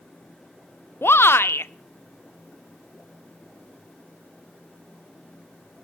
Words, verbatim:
Why?